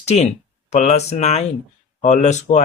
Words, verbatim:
sixteen plus nine whole square